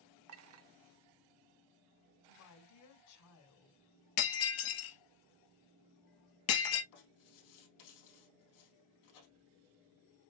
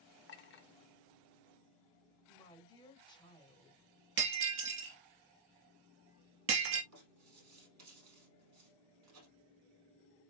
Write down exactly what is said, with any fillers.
My dear child.